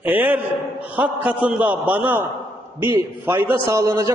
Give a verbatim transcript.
Eğer hak katında bana bir fayda sağlanacak